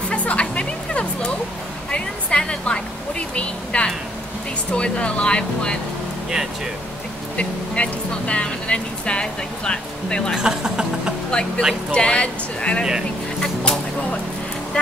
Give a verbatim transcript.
So I, maybe because I was little, I didn't understand that, like, what do you mean that these toys are alive when yeah, true. The, the Eddie's not them and then Eddie's there, like, he's like, they're like, like, they're like dead and everything. Yeah. And oh my god.